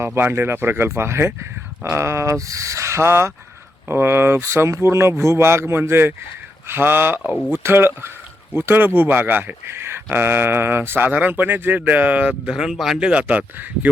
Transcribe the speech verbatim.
बांधलेला प्रकल्प आहे. हा संपूर्ण भूभाग म्हणजे हा उथळ उथळ भूभाग आहे. साधारणपणे जे ड धरण बांधले जातात